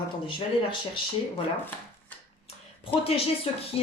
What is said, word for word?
Attendez, je vais aller la rechercher. Voilà. Protéger ce qui